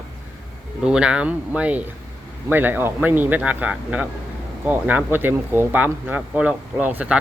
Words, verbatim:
รูน้ำไม่ไม่ไหลออกไม่มีเม็ดอากาศนะครับก็น้ำก็เต็มโขงปั๊มนะครับก็ลองลองสตาร์ท